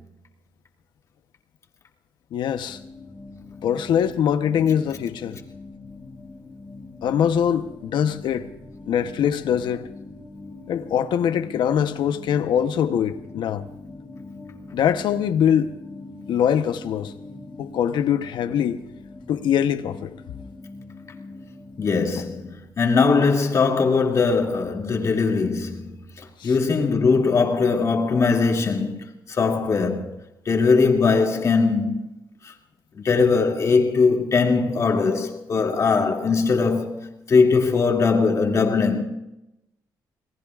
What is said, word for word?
Yes, personalized marketing is the future. Amazon does it, Netflix does it, and automated kirana stores can also do it now. That's how we build loyal customers who contribute heavily to yearly profit. Yes, and now let's talk about the uh, the deliveries. Using route opt- optimization software, delivery boys can deliver eight to ten orders per hour instead of three to four double, uh, doubling.